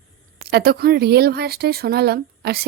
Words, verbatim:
এতক্ষণ রিয়েল ভয়েসটাই শোনালাম, আর